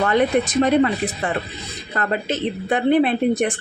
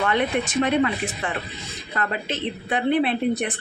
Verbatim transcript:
వాళ్ళే తెచ్చి మరీ మనకి ఇస్తారు. కాబట్టి ఇద్దరిని మెయింటైన్ చేసుకు